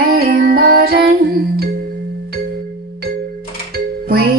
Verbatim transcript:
important. We